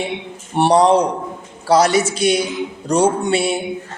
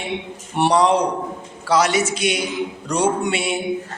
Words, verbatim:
माओ college के रूप में